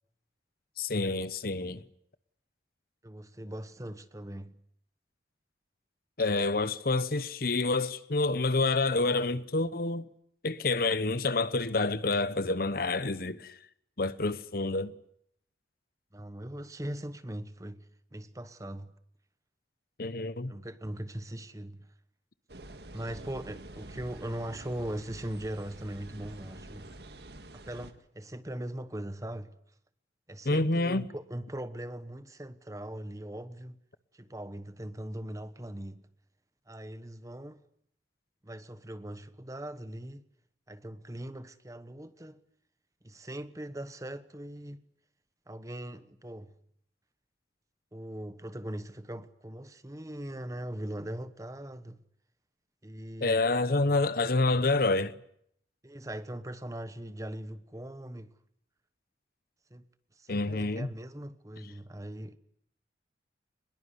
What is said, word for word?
Sim, sim. Eu gostei bastante também. É, eu acho que eu assisti, eu assisti, no- mas eu era, eu era muito pequeno ainda, não tinha maturidade para fazer uma análise mais profunda. Não, eu assisti recentemente, foi mês passado. Eu Uhum. nunca, eu nunca tinha assistido. Mas, pô, é, o que eu, eu não acho esse filme de heróis também muito bom, não. Acho. Apela, é sempre a mesma coisa, sabe? É sempre um, Uhum. pro- um problema muito central ali, óbvio. Tipo, alguém tá tentando dominar o planeta. Aí eles vão, vai sofrer algumas dificuldades ali. Aí tem um clímax que é a luta. E sempre dá certo e alguém, pô, o protagonista fica com a mocinha, né? O vilão é derrotado. É E a jornada, a jornada do herói. isso, aí tem um personagem de alívio cômico. Sempre, sempre é a Uhum. mesma coisa. Aí